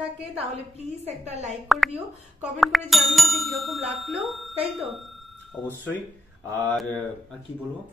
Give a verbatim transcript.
থাকে তাহলে প্লিজ একটা লাইক করে দিও, কমেন্ট করে জানিও যে কিরকম লাগলো, তাই তো? অবশ্যই। আর আর কি বলবো,